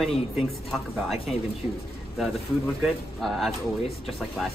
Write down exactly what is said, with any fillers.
Many things to talk about. I can't even choose. The, the food was good, uh, as always, just like last